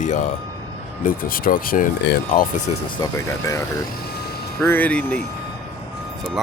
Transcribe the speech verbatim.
The uh, new construction and offices and stuff they got down here. It's pretty neat.